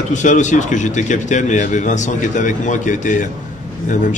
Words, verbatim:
Tout seul aussi parce que j'étais capitaine, mais il y avait Vincent qui était avec moi, qui a été même